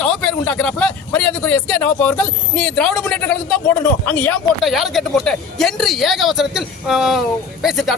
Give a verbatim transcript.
தவ பேர் உண்டாக்குறாப்புல மரியாதைக்குரிய எஸ் கே நவாப் அவர்கள் நீ திராவிட முன்னேற்ற கழகத்துக்கு தான் போடணும், அங்க ஏன் போட்ட, யாரை கேட்டு போட்ட என்று ஏகவசனத்தில் பேசியிருக்காரு.